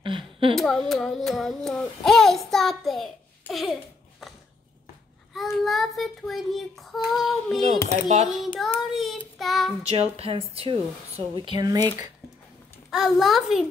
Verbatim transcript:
Hey, stop it. I love it when you call me. Look, I bought gel pens too, so we can make. I love it.